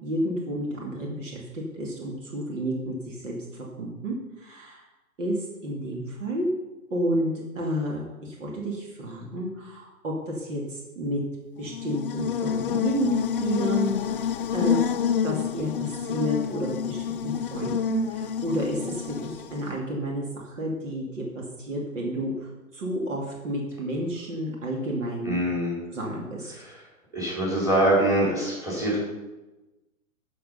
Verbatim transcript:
irgendwo mit anderen beschäftigt ist und zu wenig mit sich selbst verbunden ist in dem Fall. Und, äh, ich wollte dich fragen, ob das jetzt mit bestimmten Familienmitgliedern, äh, das eher passiert oder mit bestimmten Freunden oder ist es wirklich eine allgemeine Sache, die dir passiert, wenn du zu oft mit Menschen allgemein Hm, zusammen bist? ich würde sagen, es passiert